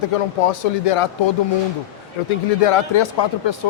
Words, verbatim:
que eu não posso liderar todo mundo. Eu tenho que liderar três, quatro pessoas.